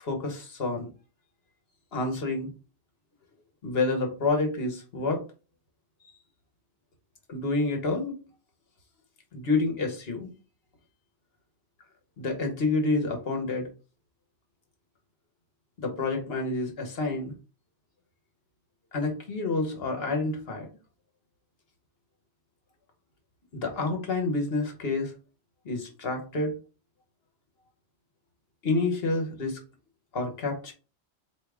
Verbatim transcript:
focus on answering whether the project is worth doing at all. During S U, the executive is appointed, the project manager is assigned, and the key roles are identified. The outline business case is drafted, initial risks are captured,